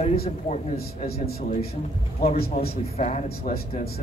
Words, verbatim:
It is important as, as insulation. Blubber's mostly fat, it's less dense.